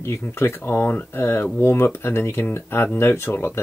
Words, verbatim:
you can click on uh, warm up, and then you can add notes all of that.